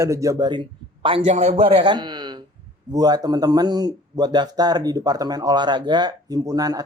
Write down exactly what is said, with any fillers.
udah jabarin panjang lebar ya kan. Hmm. Buat teman-teman buat daftar di Departemen Olahraga Himpunan